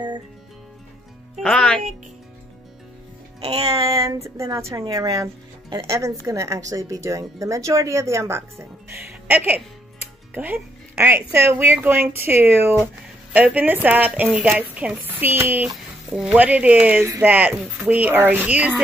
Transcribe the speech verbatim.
Here's Hi. Nick. And then I'll turn you around, and Evan's gonna actually be doing the majority of the unboxing. Okay, go ahead. All right, so we're going to open this up, and you guys can see what it is that we are using.